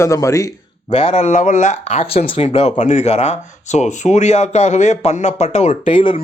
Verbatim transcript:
அந்த மாதிரி வேறு லெவலில் ஆக்ஷன் ஸ்க்ரீன் ப்ளே பண்ணியிருக்காராம். ஸோ சூர்யாவுக்காகவே பண்ணப்பட்ட ஒரு டெய்லர்